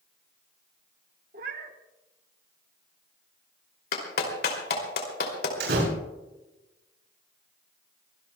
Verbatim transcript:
(no speech)